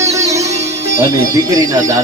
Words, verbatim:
અને દીકરીના